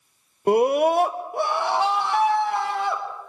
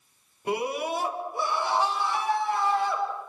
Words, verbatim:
Oh!